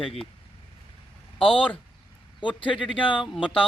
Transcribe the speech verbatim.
ਹੈਗੀ। ਔਰ ਉੱਥੇ ਜਿਹੜੀਆਂ ਮਤਾਂ